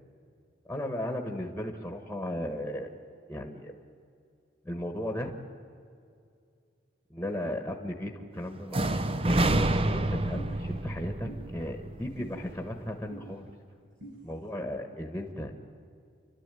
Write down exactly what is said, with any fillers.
أنا ب أنا بالنسبة لي بصراحة آآ يعني الموضوع ده إن أنا أبني بيت والكلام ده، إن أنت تأمِّن شريك حياتك آه، دي بيبقى حساباتها تانية خالص. موضوع آه، إن أنت